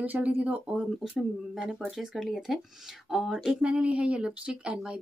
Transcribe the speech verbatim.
चल रही थी तो उसमें मैंने परचेज कर लिए थे। और एक मैंने ली है ये लिपस्टिक एन वाई